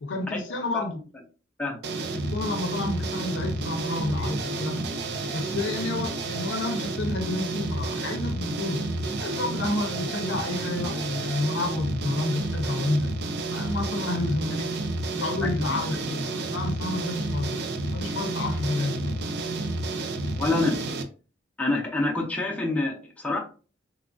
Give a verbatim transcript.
وكان كريستيانو برضه فاهم كل لما طلع من كريستيانو بعيد طلع طلع عارف بس يعني هو هو انا مش سنة الجنسية فعايزة الشغل ده هو بيشجع اي فريق يلعب ويلعب بيشجع وينزل ما صار اهل الزمالك يقعدوا يزعقوا لا مش مفيش فرص عقل ولا انا انا انا كنت شايف ان بصراحة